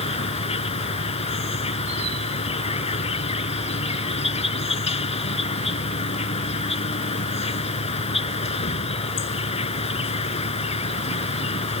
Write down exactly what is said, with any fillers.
(no speech)